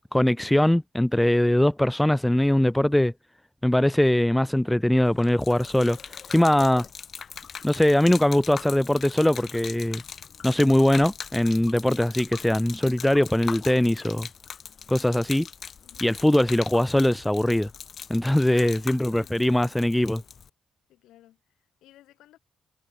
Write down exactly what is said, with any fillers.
conexión entre dos personas en medio de un deporte, me parece más entretenido de poner a jugar solo. Encima, no sé, a mí nunca me gustó hacer deporte solo porque no soy muy bueno en deportes así que sean solitarios, poner el tenis o cosas así. Y el fútbol, si lo jugás solo, es aburrido. Entonces siempre preferí más en equipo. Sí, claro. ¿Y desde cuándo?